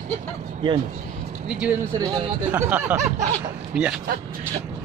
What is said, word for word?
Yan. Videoan mo sa rin natin. Yeah.